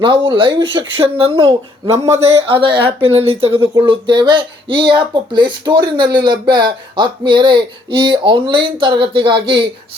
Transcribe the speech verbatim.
ನಾವು ಲೈವ್ ಸೆಕ್ಷನ್ನನ್ನು ನಮ್ಮದೇ ಆದ ಆ್ಯಪಿನಲ್ಲಿ ತೆಗೆದುಕೊಳ್ಳುತ್ತೇವೆ. ಈ ಆ್ಯಪ್ ಪ್ಲೇಸ್ಟೋರಿನಲ್ಲಿ ಲಭ್ಯ. ಆತ್ಮೀಯರೇ, ಈ ಆನ್ಲೈನ್ ತರಗತಿಗಾಗಿ